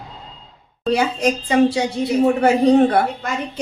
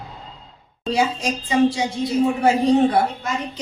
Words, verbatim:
एक चमचा जिरे, मोठभर हिंग, बारीक